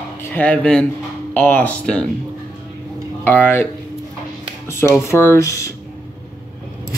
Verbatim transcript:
Kevin Austin. Alright, so first,